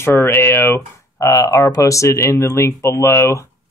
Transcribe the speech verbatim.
for A O uh, are posted in the link below.